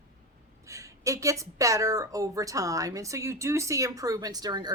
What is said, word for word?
It gets better over time. And so you do see improvements during